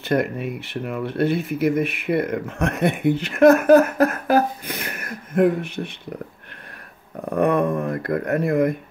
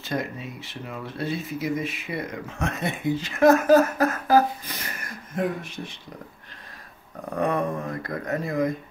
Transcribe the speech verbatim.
techniques and all this, as if you give a shit at my age. It was just like, oh my god. Anyway.